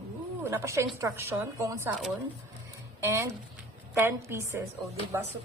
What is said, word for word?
Ooh, napa siya instruction kung saon. And ten pieces. O, diba? So,